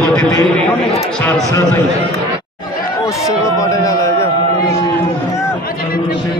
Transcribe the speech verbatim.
साथ साथ